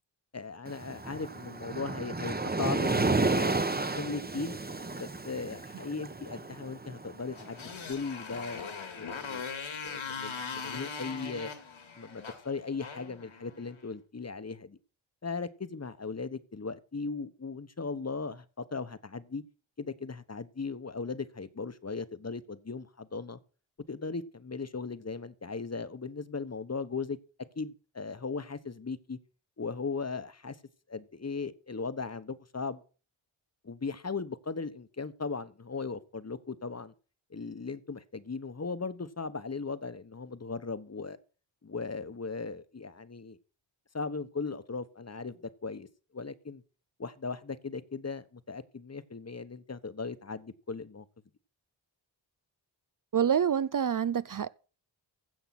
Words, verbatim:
آآ أنا أ عارف إن الموضوع هي هيبقى صعب وهياخد منِّك تقيل، بس حقيقي أنتِ قدّها وأنتِ هتقدري تعدّي كل ده يعني من من غير أي ما ما تخسري أي حاجة من الحاجات اللي أنتِ قُلتِ لي عليها دي. فركّزي مع أولادِك دلوقتي و وإن شاء الله فترة وهتعدّي، كده، كده هتعدّي وأولادِك هيكبروا شوية تقدري تودّيهم حضانة وتقدري تكمّلي شغلِك زي ما أنتِ عايزة. وبالنسبة لموضوع جوزِك أكيد آآ هو حاسس بيكِ وهو حاسس قد إيه الوضع عندكم صعب، وبيحاول بقدر الإمكان طبعًا إن هو يوفّر لكم طبعًا اللي أنتم محتاجينه، وهو برضه صعب عليه الوضع لإن هو متغرّب و و ويعني صعب من كل الأطراف، أنا عارف ده كويس، ولكن واحدة، واحدة كده، كده متأكد مية في المية إن أنتِ هتقدري تعدّي بكل المواقف دي. والله هو أنت عندك حق.